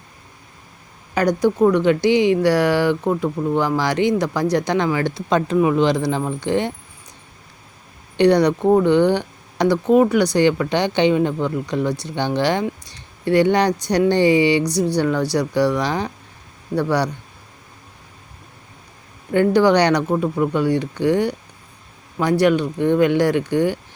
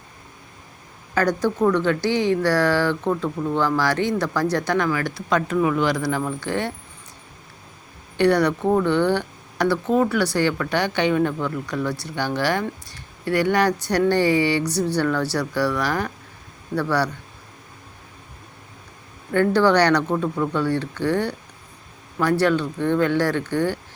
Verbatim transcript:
அடுத்து கூடு கட்டி இந்த கூட்டு புழுவாக மாதிரி இந்த பஞ்சத்தை நம்ம எடுத்து பட்டு நூல் வருது நம்மளுக்கு. இது அந்த கூடு, அந்த கூட்டில் செய்யப்பட்ட கைவினை பொருட்கள் வச்சுருக்காங்க. இதெல்லாம் சென்னை எக்ஸிபிஷனில் வச்சுருக்கிறது தான். இந்த பார், ரெண்டு வகையான கூட்டு புழுக்கள் இருக்குது. மஞ்சள் இருக்குது, வெள்ளை இருக்குது.